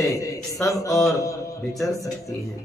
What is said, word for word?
सब और विचर सकती हैं।